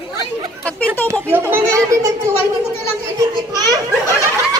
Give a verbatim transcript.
Pag pinto mo, pinto mo. Yung mga hindi magjuwa, hindi ko kailangan idikit, ha?